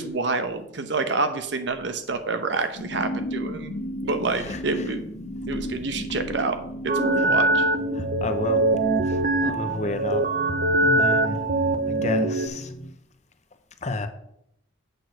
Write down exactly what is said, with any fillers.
wild because like obviously none of this stuff ever actually happened to him, but like it it was good. You should check it out. It's worth a watch. I will. I'm a weirdo. And then I guess uh